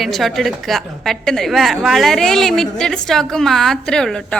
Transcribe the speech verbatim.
Screenshot എടുക്കുക പെട്ടെന്ന്. വളരെ ലിമിറ്റഡ് സ്റ്റോക്ക് മാത്രമേ ഉള്ളൂ കേട്ടോ.